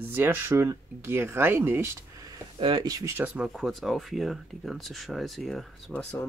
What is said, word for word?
sehr schön gereinigt. Äh, ich wische das mal kurz auf hier, die ganze Scheiße hier, das Wasser